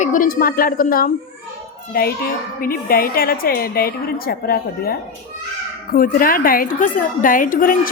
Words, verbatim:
గురించి మాట్లాడుకుందాం. డైట్ విని డైట్ ఎలా చే డైట్ గురించి చెప్పరా కొద్దిగా కూతురా. డైట్ కోసం డైట్ గురించి